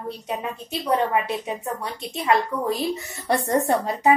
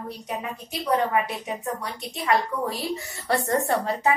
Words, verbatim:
होईल, त्यांना किती बरं वाटेल, त्यांचं मन किती हलकं होईल असं समर्थांनी